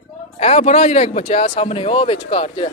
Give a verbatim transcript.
ए परा जरा एक बच्चा सामने ओ विच घर जरा